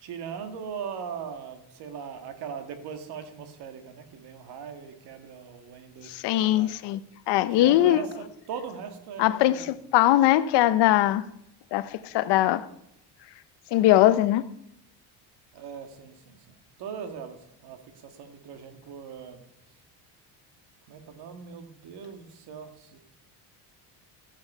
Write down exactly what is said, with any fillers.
Tirando, a, sei lá, aquela deposição atmosférica, né? Que vem o raio e quebra o N dois. Sim, sim. É, e essa, todo o resto é a principal, né? Que é a da, da, fixa, da simbiose, né? É, sim, sim, sim. Todas elas. A fixação do nitrogênio por... Como é que é o nome? Meu Deus do céu.